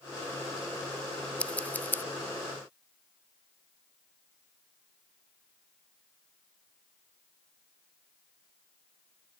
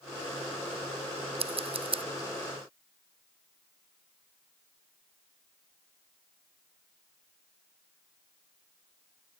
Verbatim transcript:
(no speech)